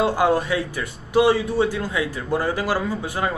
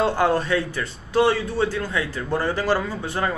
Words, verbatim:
A los haters. Todo youtuber tiene un hater. Bueno, yo tengo ahora mismo personas que